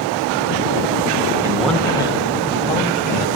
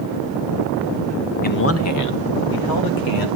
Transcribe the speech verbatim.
In one hand, one hand